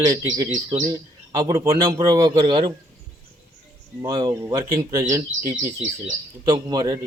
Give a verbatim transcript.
ticket తీసుకొని అప్పుడు పొన్నం ప్రభాకర్ గారు మా వర్కింగ్ ప్రెసిడెంట్ టీపీసీసీలో, ఉత్తమ్ కుమార్ రెడ్డి